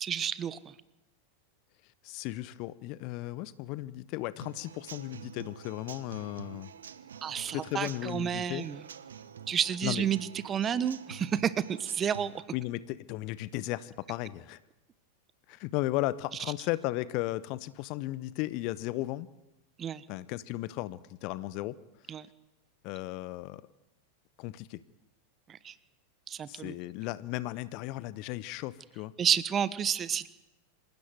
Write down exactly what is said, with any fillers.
C'est juste lourd, quoi. C'est juste lourd. Il y a, heu, où est-ce qu'on voit l'humidité? Ouais, trente-six pour cent d'humidité, donc c'est vraiment, heu, Ah très, ça très va bon niveau quand humidité. même. Tu veux que je te Non dise mais l'humidité qu'on a nous? zéro. Oui, non mais tu es tu es au milieu du désert, c'est pas pareil. Non mais voilà, tren trente-sept avec, heu, trente-six pour cent d'humidité et il y a zéro vent, Ouais. enfin quinze kilomètres heure, donc littéralement zéro. Ouais. Heu, compliqué. Ouais, c'est un peu long. C'est là, même à l'intérieur, là déjà il chauffe, tu vois? Et chez toi en plus, c'est si